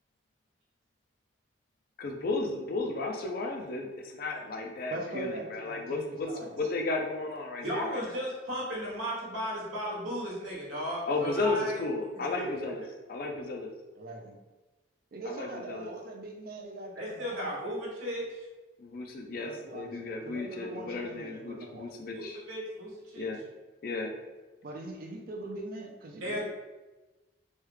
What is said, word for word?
'Cause Bulls Bulls roster wise, it it's not like that That's appealing, bro. Like what's what's what they got going on right Y'all now? was just pumping the Matrabatas Balabulis nigga, dog. Oh, Buzelis is cool. I like Buzelis. I like Buzelis. I like him. They got a big man. They got. They still got Vucevic. Vucevic, yes, they do got Vucevic. Whatever his name is, Vucevic. Vucevic, Vucevic. Yeah, yeah. But is he, is he still a big man? Cause yeah.